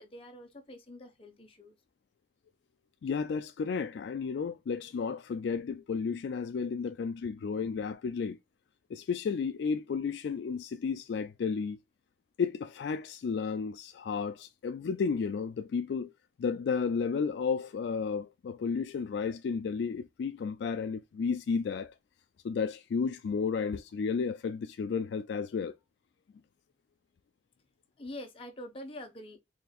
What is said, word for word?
they are also facing the health issues. Yeah, that's correct. And you know, let's not forget the pollution as well in the country growing rapidly, especially air pollution in cities like Delhi. It affects lungs, hearts, everything. You know, the people that the level of uh, pollution rised in Delhi. If we compare and if we see that, so that's huge more, and it's really affect the children health as well. Yes, I totally agree.